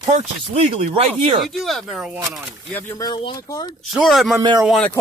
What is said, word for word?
purchased legally right oh, here. So you do have marijuana on you. You have your marijuana card? Sure, I have my marijuana card.